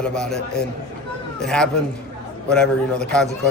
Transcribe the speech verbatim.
about it, and it happened, whatever, you know, the consequences.